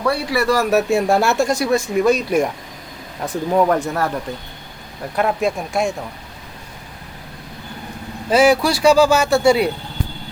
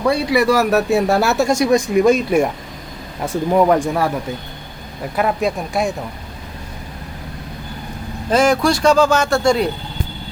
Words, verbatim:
बघितलंय दोनदा तीनदा ना आता कशी बसली बघितले का असं मोबाईलच्या नादात आहे खराब पॅकन काय येतं ए खुश का बाबा आता तरी